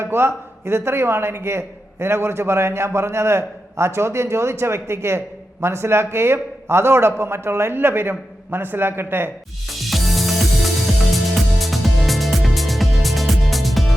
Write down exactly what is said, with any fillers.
ക്കുക. ഇത് ഇത്രയുമാണ് എനിക്ക് ഇതിനെക്കുറിച്ച് പറയാൻ. ഞാൻ പറഞ്ഞത് ആ ചോദ്യം ചോദിച്ച വ്യക്തിക്ക് മനസ്സിലാക്കുകയും അതോടൊപ്പം മറ്റുള്ള എല്ലാവരും മനസ്സിലാക്കട്ടെ.